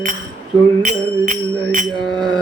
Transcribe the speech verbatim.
சொல்லவில்லையா?